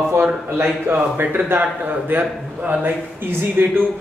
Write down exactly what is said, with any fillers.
for like uh, better that uh, they are uh, like easy way to